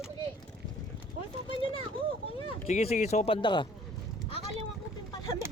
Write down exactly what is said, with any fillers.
Sige, sige, so panda ka. Akala mo puting palamig.